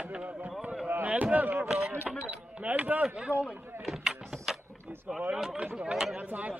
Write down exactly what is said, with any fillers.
Melvin! Melvin! Rolling. He's behind.